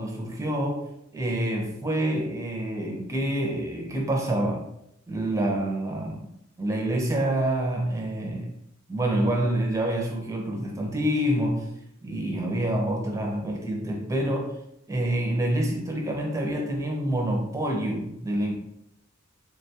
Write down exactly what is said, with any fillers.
surgió eh, fue eh, que, ¿qué pasaba? La, la iglesia, eh, bueno, igual ya había surgido el protestantismo y había otras vertientes, pero eh, la iglesia históricamente había tenido un monopolio de la